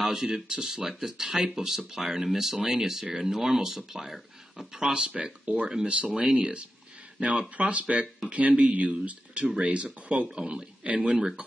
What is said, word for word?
allows you to, to select a type of supplier in a miscellaneous area, a normal supplier, a prospect, or a miscellaneous. Now, a prospect can be used to raise a quote only, and when required,